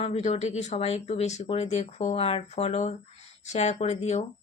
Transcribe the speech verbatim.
আমার ভিডিওটি কি সবাই একটু বেশি করে দেখো আর ফলো শেয়ার করে দিও।